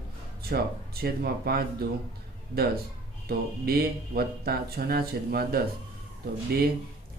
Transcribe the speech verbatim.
છ છેદમાં પાંચ દુ દસ, તો બે વત્તા છના છેદમાં દસ, તો બે